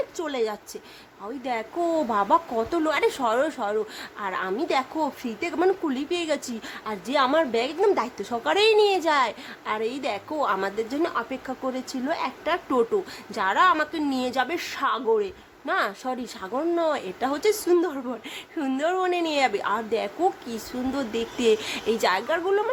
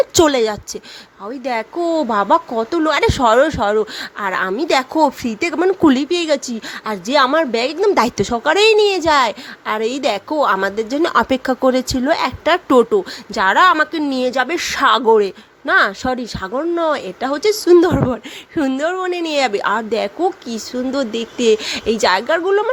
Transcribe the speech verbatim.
চলে যাচ্ছে। ওই দেখো বাবা কত লো, আরে সরো সরো। আর আমি দেখো ফ্রিতে মানে কুলি পেয়ে গেছি, আর যে আমার ব্যাগ একদম দায়িত্ব সহকারেই নিয়ে যায়। আর এই দেখো আমাদের জন্য অপেক্ষা করেছিল একটা টোটো, যারা আমাকে নিয়ে যাবে সাগরে, না সরি সাগর নয়, এটা হচ্ছে সুন্দরবন, সুন্দরবনে নিয়ে যাবে। আর দেখো কি সুন্দর দেখতে এই জায়গাগুলো।